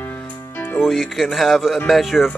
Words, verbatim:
or you can have a measure of